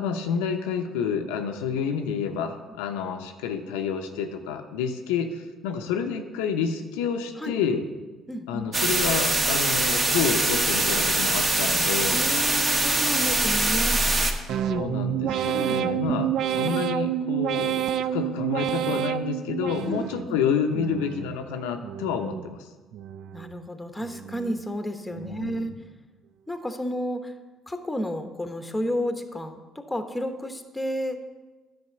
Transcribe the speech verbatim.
まあ、信頼回復、あの、そういう意味で言えば、あの、しっかり対応してとか、リスケなんかそれで一回リスケをしはい。て、あの、うんうん。それが、あの、功を奏したみたいなこともあったので、ええ、そうなんですね。そうなんですよね。まあ、そんなにこう、深く考えたくはないんですけど、もうちょっと余裕見るべきなのかなとは思ってます。なるほど、確かにそうですよね。なんかその、過去のこの所要時間とか記録して